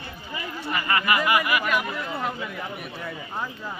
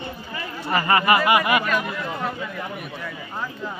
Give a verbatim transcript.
હા હા હા હા